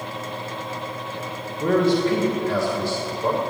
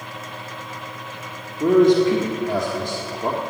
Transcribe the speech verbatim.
Where is Pete? Asked Miss Buck.